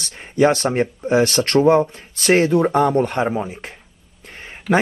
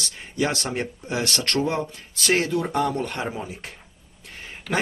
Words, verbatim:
ja sam je e, sačuvao C-dur amul harmonik.